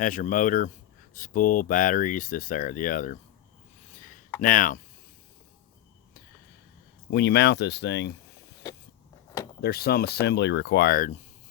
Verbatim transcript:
has your motor, spool, batteries, this, there, the other. Now, when you mount this thing, there's some assembly required.